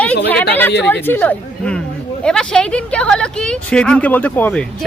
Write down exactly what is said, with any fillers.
এই ঝামেলা চলছিল। এবার সেই দিনকে হলো কি, সেই দিনকে বলতে কবে?